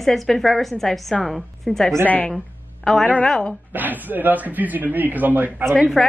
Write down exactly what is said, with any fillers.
I said it's been forever since I've sung, since I've what sang. Oh, what I don't know. That's, that's confusing to me because I'm like, I don't it's been forever.